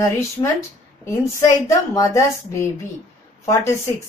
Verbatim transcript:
nourishment inside the mother's baby. forty-six.